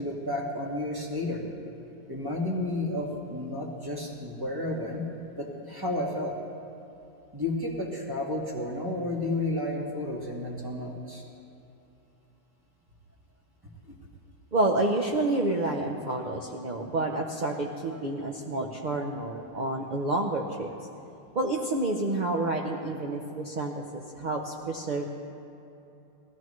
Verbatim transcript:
look back on years later, reminding me of not just where I went, but how I felt. Do you keep a travel journal or do you rely on photos and mental notes? Well, I usually rely on photos, you know, but I've started keeping a small journal on a longer trips. Well, it's amazing how writing even a few sentences helps preserve